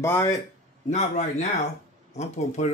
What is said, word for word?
Buy it, not right now. I'm gonna put it